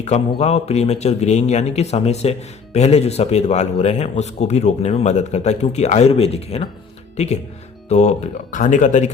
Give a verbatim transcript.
कम होगा और premature greying यानी कि समय से पहले जो सफ़ेद बाल हो रहे हैं उसको भी रोकने में मदद करता है, क्योंकि आयुर्वेदिक है ना। ठीक है, तो खाने का तरीका